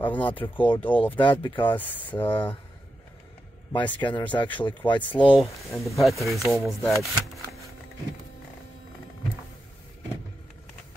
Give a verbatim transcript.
I will not record all of that because uh, my scanner is actually quite slow and the battery is almost dead.